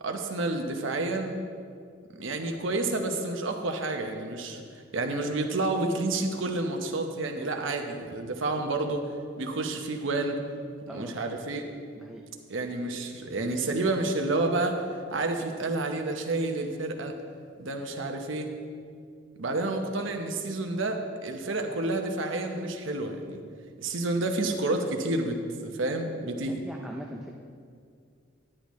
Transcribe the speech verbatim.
ارسنال دفاعيا يعني كويسه، بس مش اقوى حاجه، يعني مش يعني مش بيطلعوا بكلين شيت كل الماتشات يعني، لا عادي دفاعهم برضو بيخش فيه جوان ومش اه عارف ايه. ده حقيقي. يعني مش يعني سليبه مش اللي هو بقى عارف يتقال عليه ده شايل الفرقه، ده مش عارف ايه. بعدين انا مقتنع ان السيزون ده الفرق كلها دفاعيا مش حلوه يعني، السيزون ده فيه سكورات كتير بت فاهم هي بتيجي. عامة فكرة